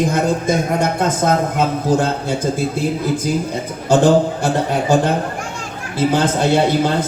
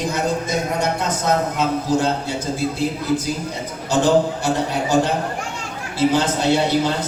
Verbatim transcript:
Hareup teh rada kasar hampura nya cetitin izin odo ada oda Imas aya Imas